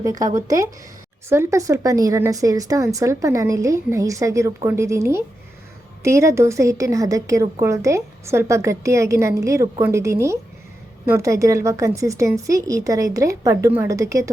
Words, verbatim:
ಬೇಕಾಗುತ್ತೆ. ಸ್ವಲ್ಪ ಸ್ವಲ್ಪ ನೀರನ್ನು ಸೇರಿಸ್ತಾ ಒಂದು ಸ್ವಲ್ಪ ನಾನಿಲ್ಲಿ ನೈಸಾಗಿ ರುಬ್ಕೊಂಡಿದ್ದೀನಿ. ತೀರಾ ದೋಸೆ ಹಿಟ್ಟಿನ ಹದಕ್ಕೆ ರುಬ್ಕೊಳ್ಳೋದೆ, ಸ್ವಲ್ಪ ಗಟ್ಟಿಯಾಗಿ ನಾನಿಲ್ಲಿ ರುಬ್ಕೊಂಡಿದ್ದೀನಿ. ನೋಡ್ತಾ ಇದ್ದೀರಲ್ವ ಕನ್ಸಿಸ್ಟೆನ್ಸಿ ಈ ಥರ ಇದ್ದರೆ ಪಡ್ಡು ಮಾಡೋದಕ್ಕೆ